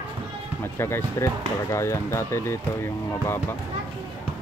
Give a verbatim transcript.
Matyaga Street, kalagayan dati dito yung mababa.